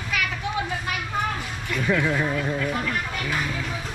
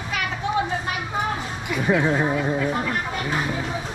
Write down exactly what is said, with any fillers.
กาตะโกนแบบใบพ่อ